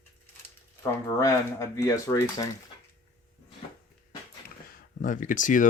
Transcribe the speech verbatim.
from Varenne at V S Racing. I don't know if you could see the